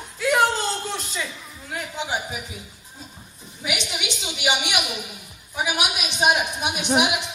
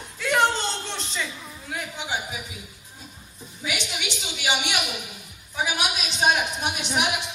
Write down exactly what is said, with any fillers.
Ielūguši! Nē, pagaid, Pepī. Mēs tev izsūtījām ielūgumu. Pagaid, man te ir saraksts, man te ir saraksts.